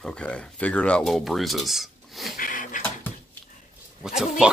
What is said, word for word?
Okay, figured out little bruises. What the fuck?